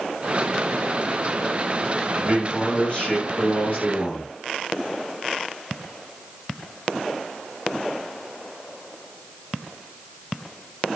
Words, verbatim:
Big farmers shape the laws they want.